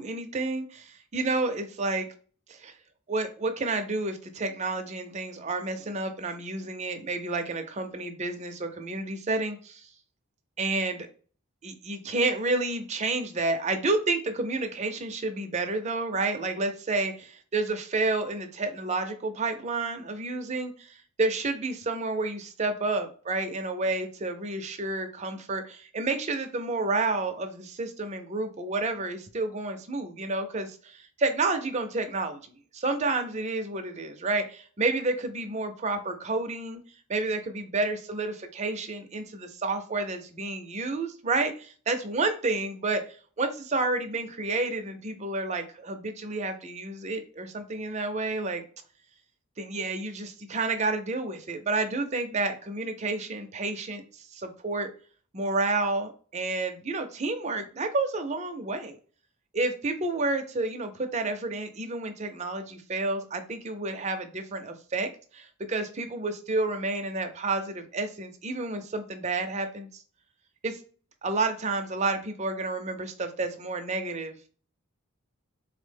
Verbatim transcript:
anything. You know, it's like what what can I do if the technology and things are messing up and I'm using it maybe like in a company, business, or community setting, and y- you can't really change that. I do think the communication should be better though, right? Like let's say there's a fail in the technological pipeline of using, there should be somewhere where you step up, right, in a way to reassure, comfort, and make sure that the morale of the system and group or whatever is still going smooth, you know, because technology going technology. Sometimes it is what it is, right? Maybe there could be more proper coding. Maybe there could be better solidification into the software that's being used, right? That's one thing, but once it's already been created and people are like habitually have to use it or something in that way, like then yeah, you just you kind of got to deal with it. But I do think that communication, patience, support, morale, and you know, teamwork that goes a long way. If people were to, you know, put that effort in even when technology fails, I think it would have a different effect because people would still remain in that positive essence even when something bad happens. It's a lot of times a lot of people are going to remember stuff that's more negative.